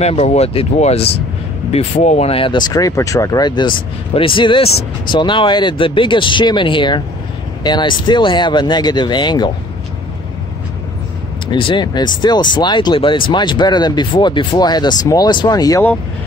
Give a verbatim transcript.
Remember what it was before when I had the scraper truck, right? This, but you see this? So now I added the biggest shim in here, and I still have a negative angle. You see? It's still slightly, but it's much better than before. Before I had the smallest one, yellow.